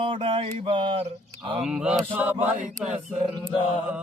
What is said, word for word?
Driver আমরা সবাই passenger.